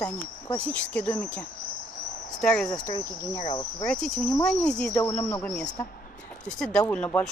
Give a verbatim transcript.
Вот они, классические домики старой застройки генералов. Обратите внимание, здесь довольно много места. То есть это довольно большой